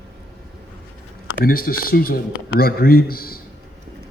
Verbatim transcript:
Minister Susan Rodriguez,